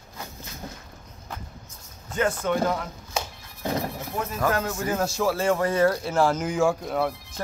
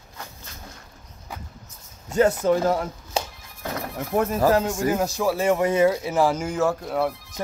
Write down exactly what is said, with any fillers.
Yes, so you know, unfortunately, oh, family, we're doing a short layover here in uh, New York. Uh,